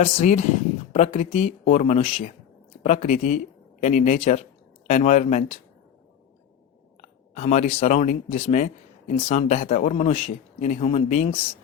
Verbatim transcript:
Let's read प्रकृति और मनुष्य. प्रकृति यानी नेचर, एनवायरनमेंट, हमारी सराउंडिंग जिसमें इंसान रहता है, और मनुष्य यानी ह्यूमन बींग्स